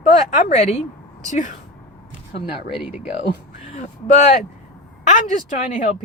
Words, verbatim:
But I'm ready to, I'm not ready to go, but I'm just trying to help